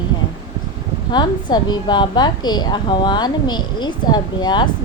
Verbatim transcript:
है। हम सभी बाबा के आह्वान में इस अभ्यास